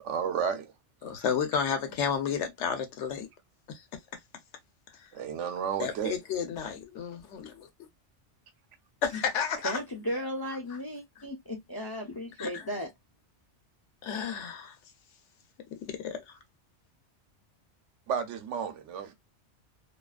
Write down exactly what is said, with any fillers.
All right. So we're going to have a camel meet up out at the lake. Ain't nothing wrong with that. That'd be a good night. Mm-hmm. Country girl like me. I appreciate that. Yeah. About this morning, huh?